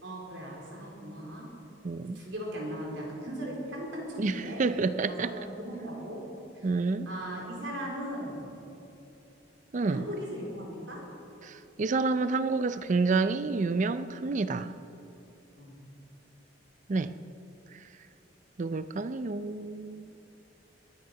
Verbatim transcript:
음. 두 개밖에 안 남았는데 약간 큰 소리를 딱딱 쳤는데 그래서 그것도 해보려고. 음. 아, 이 사람은 음. 한국에서 유명합니까? 이 사람은 한국에서 굉장히 유명합니다. 어, 네. 누굴까요?